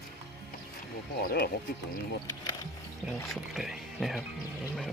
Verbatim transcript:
พ่อเด้อหกสิบถุงหมดแล้วสุกเลยนะครับ